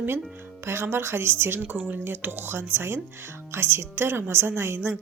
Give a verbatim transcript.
мен пайғамбар хадистерін көңіліне тоқыған сайын қасиетті Рамазан айының